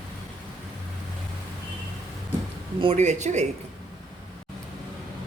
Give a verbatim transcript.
മൂടി വെച്ച് വേവിക്കും.